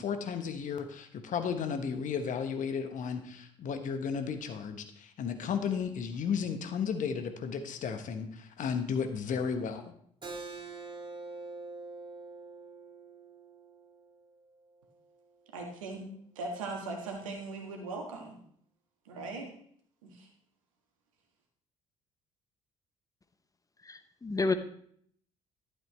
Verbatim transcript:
four times a year, you're probably going to be reevaluated on what you're going to be charged. And the company is using tons of data to predict staffing and do it very well. I think that sounds like something we would welcome, right? There was